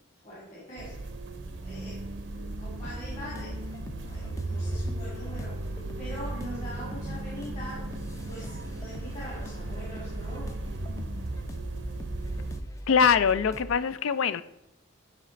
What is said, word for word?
cuarenta y tres. Eh, con padre y madre, pues es un buen número, pero nos daba mucha penita, pues, no invitar a los abuelos, ¿no? Claro, lo que pasa es que, bueno,